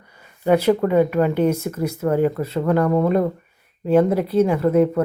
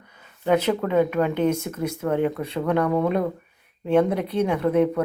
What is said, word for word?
రక్షకుడైనటువంటి యేసుక్రీస్తు వారి యొక్క శుభనామములు మీ అందరికీ నా హృదయపూర్వక